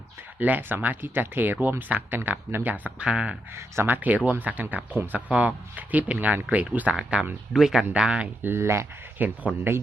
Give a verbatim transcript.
และสามารถที่จะเทร่วมซักกันกับน้ำยาซักผ้าสามารถเทร่วมซักกันกับผงซักฟอกที่เป็นงานเกรดอุตสาหกรรมด้วยกันได้และเห็นผลได้